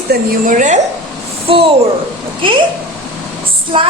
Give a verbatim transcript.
the numeral four. Okay. Slide